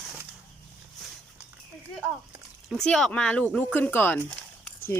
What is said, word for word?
มังซี่ออกมังซี่ออกมาลูกลุกขึ้นก่อนโอเค